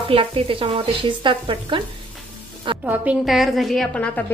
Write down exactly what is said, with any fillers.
लागते त्याच्यामुळे ते शिजतात पटकन. टॉपिंग तयार झाली. आपण आता